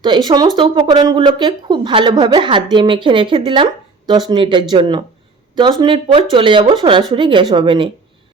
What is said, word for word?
তো এই সমস্ত উপকরণগুলোকে খুব ভালোভাবে হাত দিয়ে মেখে রেখে দিলাম দশ মিনিটের জন্য। দশ মিনিট পর চলে যাব সরাসরি গ্যাস ওভেনে।